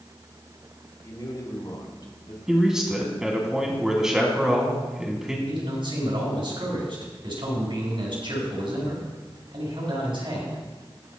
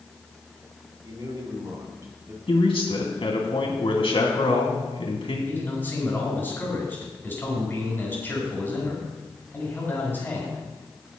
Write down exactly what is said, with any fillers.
He reached it at a point where the chaparral in peak. He did not seem at all discouraged, his tone being as cheerful as ever, and he held out his hand.